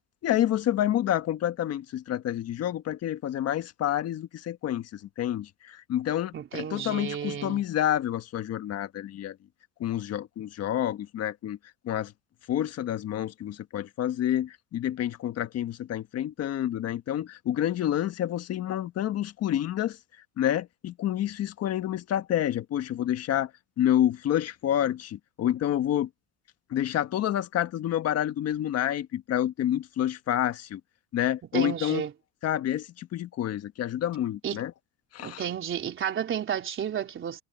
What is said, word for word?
E aí você vai mudar completamente sua estratégia de jogo para querer fazer mais pares do que sequências, entende? Então é totalmente Entendi. customizável a sua jornada ali, ali com os, jo- com os jogos, né? Com, com a força das mãos que você pode fazer, e depende contra quem você está enfrentando, né? Então o grande lance é você ir montando os coringas, né? E com isso escolhendo uma estratégia. Poxa, eu vou deixar meu flush forte, ou então eu vou deixar todas as cartas do meu baralho do mesmo naipe para eu ter muito flush fácil, né? Ou então, Entendi. sabe, esse tipo de coisa que ajuda muito, E né? entendi. E cada tentativa que você